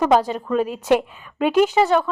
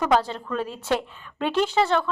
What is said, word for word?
মুক্ত বাজার খুলে দিচ্ছে। ব্রিটিশরা যখন